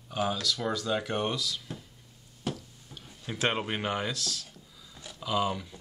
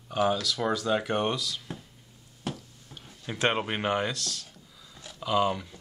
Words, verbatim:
uh, as far as that goes. I think that'll be nice. Um,